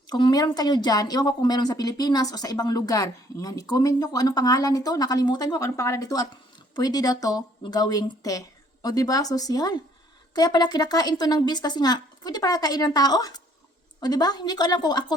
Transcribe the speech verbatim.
Kung meron kayo dyan, iwan ko kung meron sa Pilipinas o sa ibang lugar. Ayan, i-comment nyo kung anong pangalan nito. Nakalimutan ko kung anong pangalan nito at pwede daw to gawing te. O diba, sosyal. Kaya pala kinakain to ng bees kasi nga, pwede pala kain ng tao. O diba, hindi ko alam kung ako